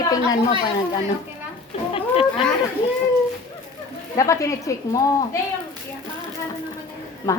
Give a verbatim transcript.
Tingnan mo pa na gano'n. Dapat tine-check mo. Mahal naman.